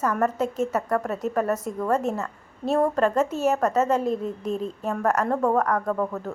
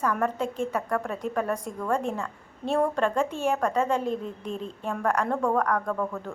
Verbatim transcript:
ಸಾಮರ್ಥ್ಯಕ್ಕೆ ತಕ್ಕ ಪ್ರತಿಫಲ ಸಿಗುವ ದಿನ. ನೀವು ಪ್ರಗತಿಯ ಪಥದಲ್ಲಿದ್ದೀರಿ ಎಂಬ ಅನುಭವ ಆಗಬಹುದು.